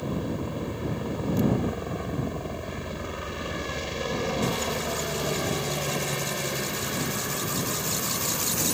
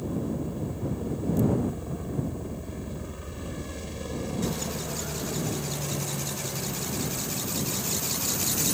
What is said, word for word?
(no speech)